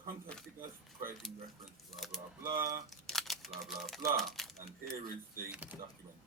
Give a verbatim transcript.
contacting us, creating reference, blah, blah, blah, blah, blah, blah. And here is the document.